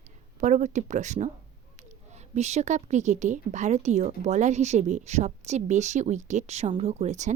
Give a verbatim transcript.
পরবর্তী প্রশ্ন, বিশ্বকাপ ক্রিকেটে ভারতীয় বোলার হিসেবে সবচেয়ে বেশি উইকেট সংগ্রহ করেছেন